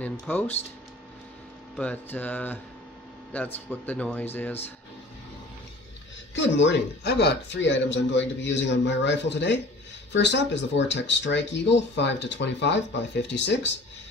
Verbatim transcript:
in post, but uh, that's what the noise is. Good morning. I've got three items I'm going to be using on my rifle today. First up is the Vortex Strike Eagle five to twenty-five by fifty-six.